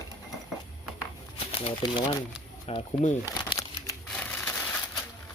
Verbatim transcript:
เราเป็นประมาณคู่มือ